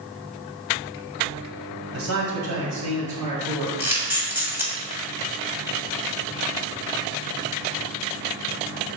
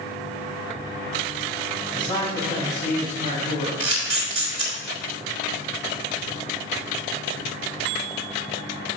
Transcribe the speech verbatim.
Slap the thing, see it's hard to work.